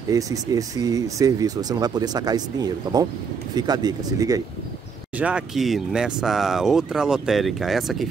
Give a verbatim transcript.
esse, esse serviço, você não vai poder sacar esse dinheiro, tá bom? Fica a dica, se liga aí. Já aqui nessa outra lotérica, essa que